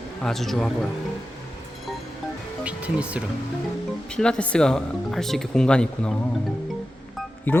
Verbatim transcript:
아주 좋아 보여. 피트니스룸. 필라테스가 할 수 있게 공간이 있구나. 이런